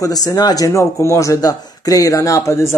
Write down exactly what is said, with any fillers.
da se nađe nov ko može da kreira napade za